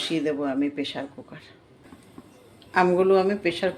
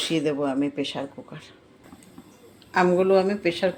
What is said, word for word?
বসিয়ে দেবো আমি প্রেশার কুকার। আমগুলো আমি প্রেশার